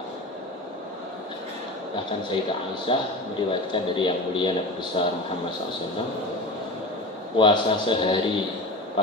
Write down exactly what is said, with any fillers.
Bahkan Sayyidah Aisyah meriwayatkan dari Yang Mulia Nabi besar Muhammad shallallahu alaihi wasallam, puasa sehari